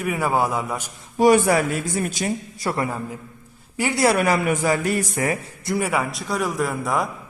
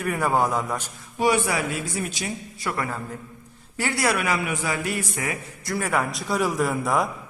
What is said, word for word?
birbirine bağlarlar. Bu özelliği bizim için çok önemli. Bir diğer önemli özelliği ise cümleden çıkarıldığında